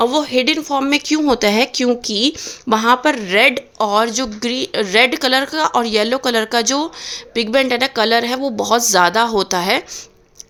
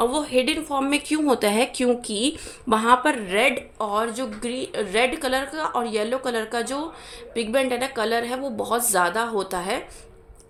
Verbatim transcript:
अब वो hidden form में क्यों होता है, क्योंकि वहाँ पर रेड और जो ग्रीन रेड कलर का और येलो कलर का जो पिगमेंट है ना, कलर है, वो बहुत ज़्यादा होता है